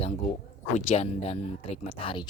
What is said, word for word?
ganggu hujan dan terik matahari juga.